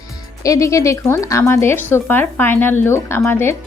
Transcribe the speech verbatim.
এদিকে দেখুন আমাদের সোফার ফাইনাল লুক। আমাদের